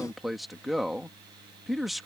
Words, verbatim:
place to go. Peter's